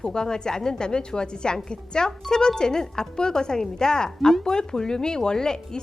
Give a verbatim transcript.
보강하지 않는다면 좋아지지 않겠죠? 세 번째는 앞볼 거상입니다. 앞볼 볼륨이 원래